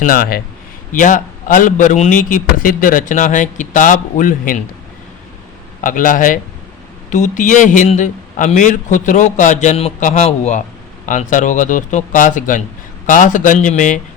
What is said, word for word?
रचना है। यह अल बरूनी की प्रसिद्ध रचना है किताब उल हिंद। अगला है तूतिए हिंद अमीर खुसरो का जन्म कहाँ हुआ? आंसर होगा दोस्तों कासगंज। कासगंज में